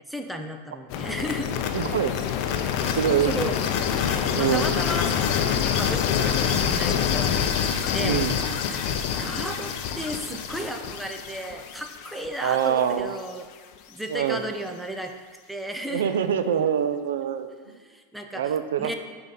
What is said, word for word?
センターになったので。そうです。それをまたまたまかぶってで、カードってすっごい憧れてかっこいいなと思ったけど、絶対カードにはなれなくてなんかね。